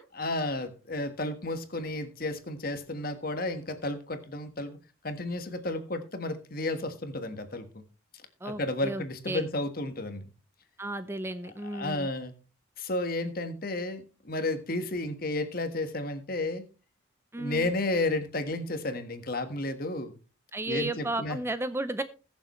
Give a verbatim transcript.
ఆ! ఆహ్, తలుపు మూసుకొని ఇది చేసుకొని చేస్తున్నా కూడా ఇంకా తలుపు కొట్టడం, తలుపు కంటిన్యూయస్‌గా తలుపు కొడితే మరి తీయాల్సొస్తుంటదండి ఆ తలుపు. అక్కడ ఓకే. Work okay. డిస్టర్బెన్స్ అవుతూ ఉంటదండి. ఆ! అదేలెండి. ఆ! హ్మ్. సో, ఏంటంటే మరి తీసి ఇంక ఎట్లా చేశామంటే, హ్మ్. నేనే రెండు తగిలించేసానండి. ఇంక లాభం లేదు. ఏం అయ్యయ్యో! చెప్పినా పాపం గదా! బుడద.